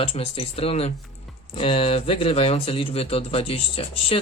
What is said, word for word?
Zobaczmy z tej strony. Wygrywające liczby to dwadzieścia siedem.